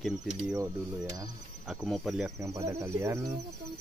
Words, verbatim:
bikin video dulu ya. Aku mau perlihatkan pada kalian